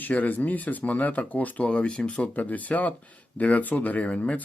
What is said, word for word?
Через місяць монета коштувала вісімсот п'ятдесят - дев'ятсот гривень. Ми